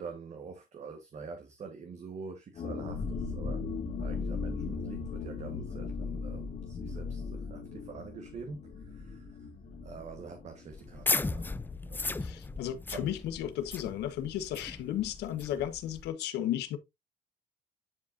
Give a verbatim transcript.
dann oft als, naja, das ist dann eben so schicksalhaft, dass es aber eigentlich am Menschen liegt, wird ja ganz selten äh, sich selbst auf die Fahne geschrieben. Also da hat man schlechte Karten. Also für mich muss ich auch dazu sagen, ne, für mich ist das Schlimmste an dieser ganzen Situation nicht nur